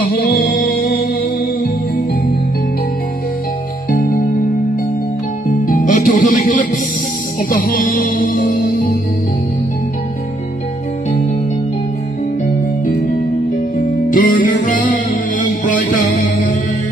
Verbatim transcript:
A total eclipse of the heart. Turn around, bright eyes.